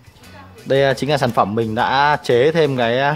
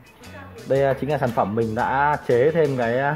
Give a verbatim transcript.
Đây chính là sản phẩm mình đã chế thêm cái